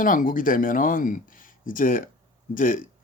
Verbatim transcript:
왕국이 되면은 이제 이제